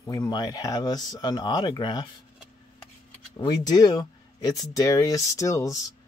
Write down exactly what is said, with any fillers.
we might have us an autograph. We do. It's Darius Stills